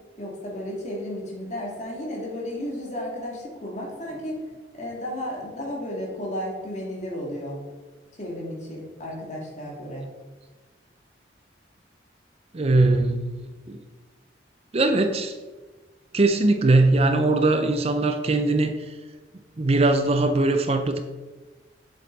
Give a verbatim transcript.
Yoksa böyle çevrim içi mi dersen yine de böyle yüz yüze arkadaşlık kurmak sanki e, daha daha böyle kolay, güvenilir oluyor çevrim içi arkadaşlığa göre. Ee, evet, kesinlikle. Yani orada insanlar kendini biraz daha böyle farklı